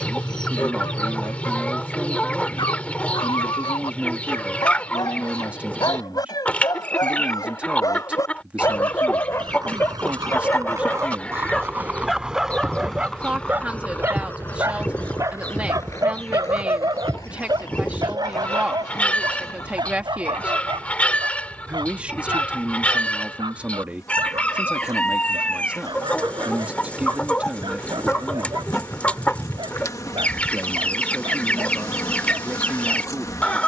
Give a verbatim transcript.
Robot Lee left and was shown to Gordon, meaning the Brazilian's known favorite, running away Mustang's orange. The wings and tail were tipped with the same hue, trying to distinguish its image. Clark hunted about the shelter and at length found the remains protected by shelving rocks under which they could take refuge. Her wish is to obtain them somehow from somebody, since I cannot make them for myself, and to give in return their physical owner. Blaine voice, opening the lever, addressing the recording.